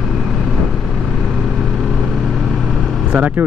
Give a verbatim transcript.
¿Será que